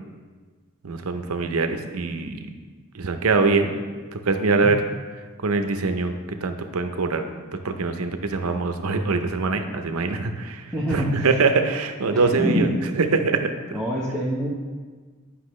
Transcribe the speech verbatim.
unos fam- familiares y, y se han quedado bien. Toca es mirar a ver con el diseño que tanto pueden cobrar, pues porque no siento que sean famosos. Ahorita ahorita es el man ahí, ¿se imagina? No, doce millones. No, es que hay, mu-